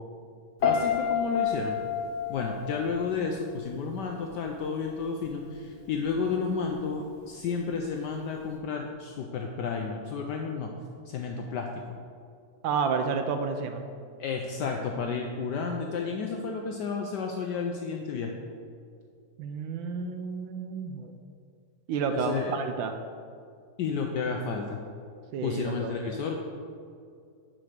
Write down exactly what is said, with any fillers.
Así fue como lo hicieron. Bueno, ya luego de eso pusimos los mantos, tal, todo bien, todo fino. Y luego de los mantos siempre se manda a comprar super primer. Super primer no, cemento plástico. Ah, vale, sale todo por encima. Exacto, para ir curando y tal. Y en eso fue lo que se, va- se basó ya el siguiente viaje. Mm. Y lo que aún Entonces, falta. y lo que haga falta. Sí, Pusieron el loco. televisor.